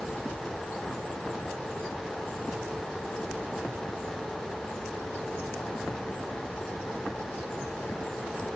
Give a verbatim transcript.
(no speech)